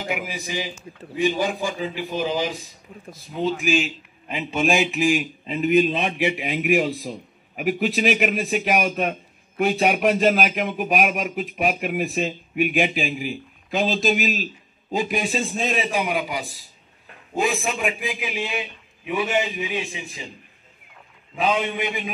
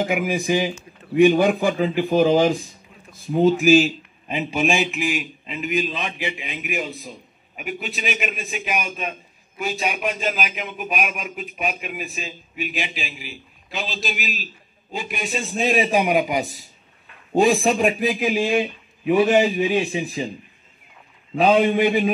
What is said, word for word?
करने से we'll work for twenty-four hours smoothly and politely and we'll not get angry also. अभी कुछ नहीं करने से क्या होता, कोई चार पांच जन आके हमको बार बार कुछ बात करने से we'll get angry. क्या वो तो will वो पेशेंस नहीं रहता हमारा पास. वो सब रखने के लिए yoga is very essential. Now you may be